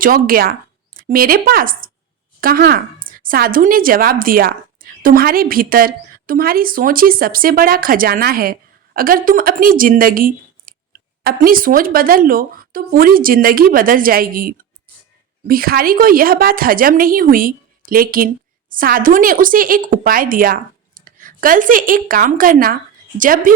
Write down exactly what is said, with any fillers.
चौंक गया। मेरे पास? कहाँ? साधु ने जवाब दिया, तुम्हारे भीतर। तुम्हारी सोच ही सबसे बड़ा खजाना है। अगर तुम अपनी जिंदगी अपनी सोच बदल लो तो पूरी जिंदगी बदल जाएगी। भिखारी को यह बात हजम नहीं हुई, लेकिन साधु ने उसे एक उपाय दिया। कल से एक काम करना, जब भी